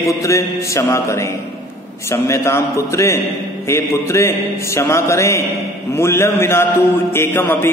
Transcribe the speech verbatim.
पुत्र क्षमा करें, क्षम्यतां पुत्र, हे पुत्र क्षमा करें। मूल्यम विना तु एकम अपि